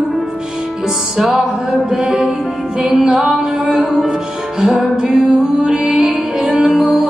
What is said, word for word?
You saw her bathing on the roof, her beauty in the moon.